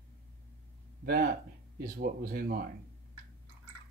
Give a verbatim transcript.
That is what was in mine.